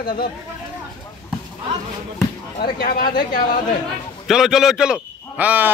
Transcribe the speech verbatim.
अरे क्या बात है, क्या बात है। चलो चलो चलो। हाँ।